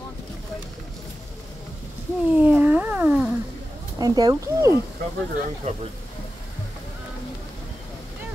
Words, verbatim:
Yeah. And doggy. Covered or uncovered?